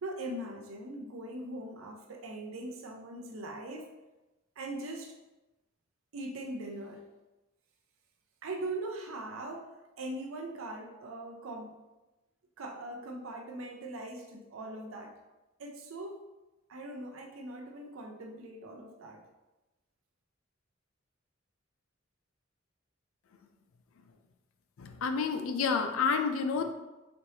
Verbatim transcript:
Now imagine going home after ending someone's life and just eating dinner. I don't know how anyone car, uh, com- ca- uh, compartmentalized all of that. It's so, I don't know, I cannot even contemplate all of that. I mean, yeah, and you know,